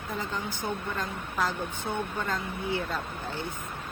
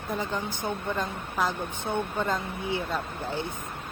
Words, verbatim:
Talagang sobrang pagod, sobrang hirap guys.